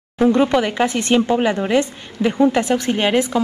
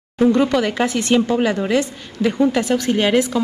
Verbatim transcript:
Un grupo de casi cien pobladores de juntas auxiliares